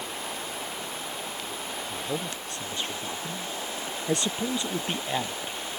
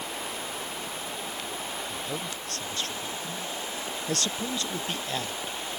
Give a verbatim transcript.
Well, said Mister Bobbin, I suppose it would be adequate